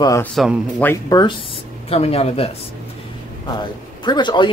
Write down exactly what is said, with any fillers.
uh, some light bursts coming out of this. Uh, pretty much all you